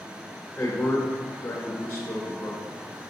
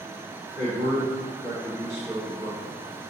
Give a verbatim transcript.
Okay, word, Doctor Bruce spoke about